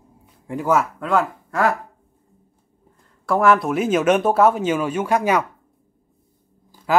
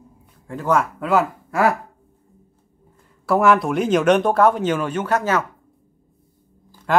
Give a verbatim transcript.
Vậy được qua, vân vân. À. Công an thủ lý nhiều đơn tố cáo với nhiều nội dung khác nhau.